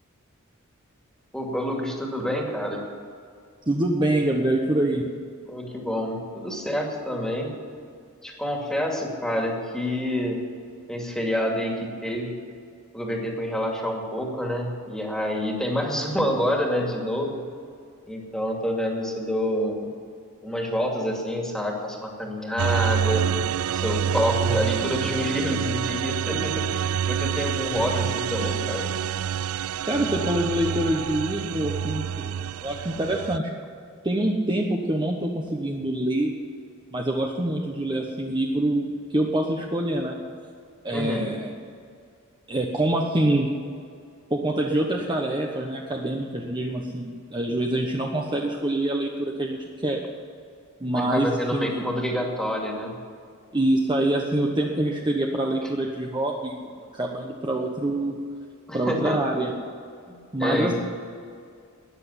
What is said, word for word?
Opa, Lucas, tudo bem, cara? Tudo bem, Gabriel, e por aí? Pô, que bom. Tudo certo também. Te confesso, cara, que esse feriado aí que teve, aproveitei para relaxar um pouco, né? E aí tem mais um agora, né, de novo. Então, tô vendo se eu dou umas voltas assim, sabe? Faço uma caminhada, se eu coloco a leitura de um livro em dia. Você tem algum hobby assim também, cara? Cara, você falou de leitura de livro, assim, eu acho interessante. Tem um tempo que eu não estou conseguindo ler, mas eu gosto muito de ler assim, livro que eu posso escolher, né? Uhum. É, como assim, por conta de outras tarefas, né, acadêmicas mesmo, assim, às vezes a gente não consegue escolher a leitura que a gente quer. Mas Acaba sendo meio que uma obrigatória, né? isso aí, assim, o tempo que a gente teria para leitura de hobby acaba indo para outro, para outra área. Mas É,